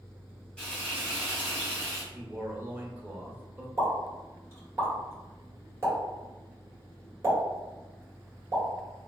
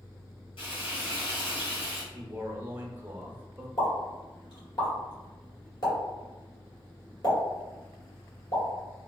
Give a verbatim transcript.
He wore a loincloth of gold.